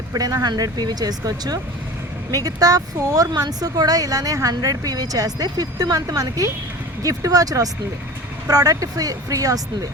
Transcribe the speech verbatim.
ఎప్పుడైనా hundred PV చేసుకోవచ్చు. మిగతా ఫోర్ మంత్స్ కూడా ఇలానే హండ్రెడ్ పీవీ చేస్తే ఫిఫ్త్ మంత్ మనకి గిఫ్ట్ వాచర్ వస్తుంది, ప్రోడక్ట్ ఫ్రీ ఫ్రీ వస్తుంది.